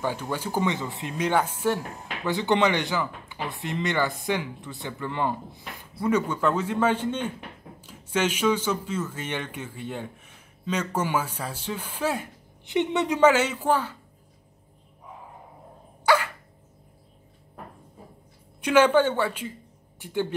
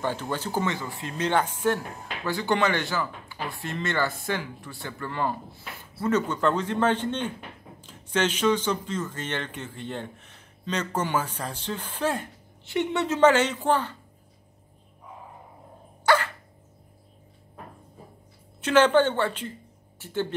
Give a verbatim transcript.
Voici comment ils ont filmé la scène. Voici comment les gens ont filmé la scène, tout simplement. Vous ne pouvez pas vous imaginer. Ces choses sont plus réelles que réelles. Mais comment ça se fait? J'ai même du mal à y croire. Ah! Tu n'avais pas de voiture. Tu t'es bien.